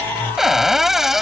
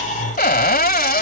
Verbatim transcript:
(no speech)